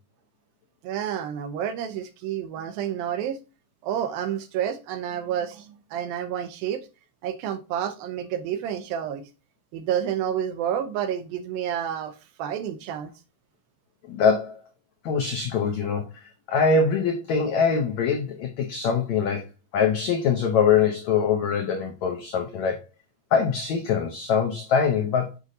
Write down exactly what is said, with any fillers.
Yeah, and awareness is key. Once I notice, oh, I'm stressed and I was and I want chips, I can pause and make a different choice. It doesn't always work, but it gives me a fighting chance. That pushes gold, you know. I really think I breathe. It takes something like five seconds of awareness to override an impulse. Something like five seconds sounds tiny, but